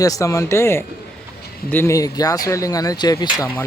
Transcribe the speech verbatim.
చేస్తామంటే దీన్ని gas welding అనేది చేపిస్తాం.